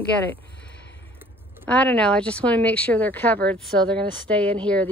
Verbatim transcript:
Get it. I don't know. I just want to make sure they're covered, so they're going to stay in here.